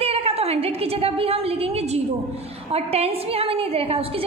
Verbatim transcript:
दे रखा तो हंड्रेड की जगह भी हम लिखेंगे जीरो, और टेंस भी हमें नहीं दे रखा उसकी